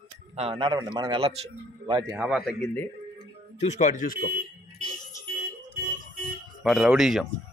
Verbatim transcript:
నడవండి, మనం వెళ్ళొచ్చు. వాటి హవా తగ్గింది. చూసుకో, అటు చూసుకో. వాడు రౌడీజం.